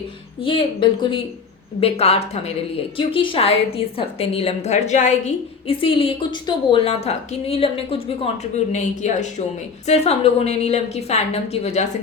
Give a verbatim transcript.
ये बिल्कुल ही बेकार था मेरे लिए, क्योंकि शायद इस हफ्ते नीलम घर जाएगी, इसीलिए कुछ तो बोलना था कि नीलम ने कुछ भी कंट्रीब्यूट नहीं किया इस शो में, सिर्फ हम लोगों ने नीलम की फैंडम की वजह से